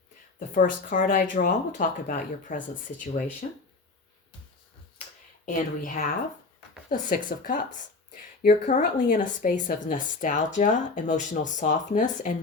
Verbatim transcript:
The first card I draw will talk about your present situation. And we have the Six of Cups. You're currently in a space of nostalgia, emotional softness, and